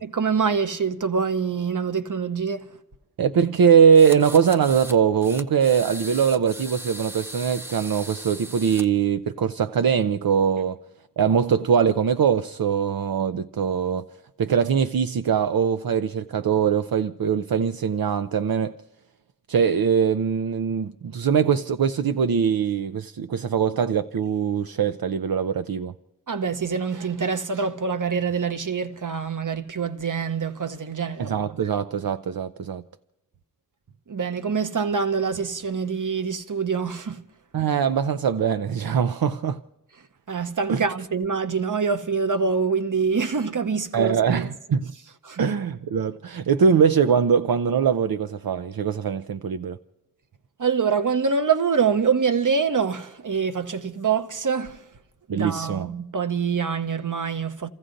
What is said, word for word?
E come mai hai scelto poi nanotecnologie? È perché è una cosa nata da poco, comunque a livello lavorativo servono persone che hanno questo tipo di percorso accademico, è molto attuale come corso, ho detto, perché alla fine fisica o fai il ricercatore o fai, il- o fai l'insegnante, a me, cioè, ehm, secondo me questo, questo tipo di, quest- questa facoltà ti dà più scelta a livello lavorativo. Ah beh, sì, se non ti interessa troppo la carriera della ricerca, magari più aziende o cose del genere, no. Esatto, esatto, esatto, esatto, esatto. Bene, come sta andando la sessione di, di studio? Eh, abbastanza bene, diciamo. Eh, stancante, immagino. Io ho finito da poco, quindi capisco lo Eh, stress. esatto. E tu invece quando, quando non lavori cosa fai? Cioè cosa fai nel tempo libero? Allora, quando non lavoro o mi alleno e faccio kickbox da Bellissimo. un po' di anni ormai, ho fatto